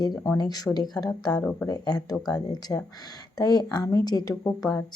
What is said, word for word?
এর অনেক শরীর খারাপ, তার উপরে এত কাজের চাপ। তাই আমি যেটুকু পারছি